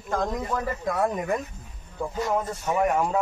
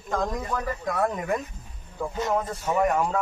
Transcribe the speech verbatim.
turning পয়েন্টে turn নেবেন তখন আমাদের সবাই আমরা